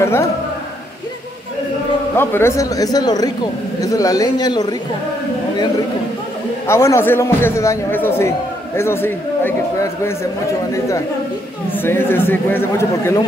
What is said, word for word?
¿Verdad? No, pero ese, ese es lo rico. Esa es la leña, es lo rico. Bien rico. Ah, bueno, sí, el lomo sí hace daño, eso sí. Eso sí, hay que cuidarse, cuídense mucho, bandita. Sí, sí, sí, cuídense mucho porque el lomo